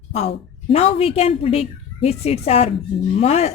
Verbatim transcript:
Wow. Now we can predict which seeds are mu-